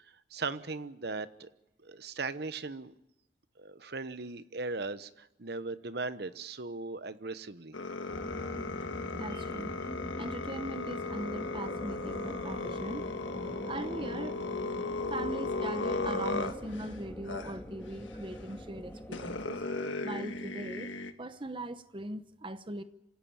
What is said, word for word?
something that stagnation uh, friendly eras never demanded so aggressively. That's true. Entertainment is another fascinating comparison. Earlier, families gathered around a single radio or T V, creating shared experiences. While today, personalized screens isolate